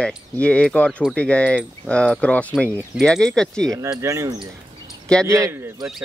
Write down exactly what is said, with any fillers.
ये एक और छोटी गाय क्रॉस में ही है। ब्याह गई कच्ची है ना, जनी हुई है। क्या दिया?